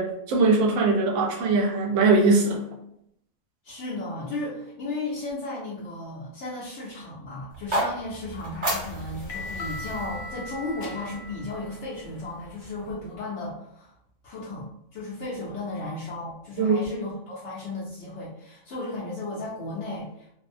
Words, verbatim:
这么一说，突然就觉得啊，创业还蛮有意思的。是的，就是因为现在那个现在市场嘛，就商业市场，它可能就是比较在中国的话是比较一个沸水的状态，就是会不断的扑腾，就是沸水不断的燃烧，就是还嗯是有很多翻身的机会。所以我就感觉在我在国内。